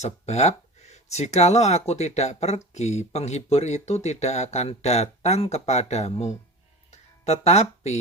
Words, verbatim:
Sebab jikalau aku tidak pergi, penghibur itu tidak akan datang kepadamu. Tetapi